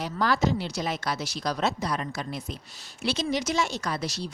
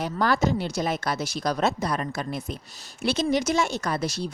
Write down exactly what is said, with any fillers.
मात्र निर्जला एकादशी का व्रत धारण करने से। लेकिन निर्जला एकादशी